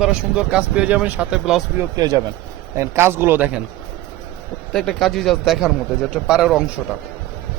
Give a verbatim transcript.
তারা সুন্দর কাজ পেয়ে যাবেন, সাথে ব্লাউজ পিও পেয়ে যাবেন। দেখেন কাজগুলো দেখেন, প্রত্যেকটা কাজই জাস্ট দেখার মতো, যে হচ্ছে পাড়ের অংশটা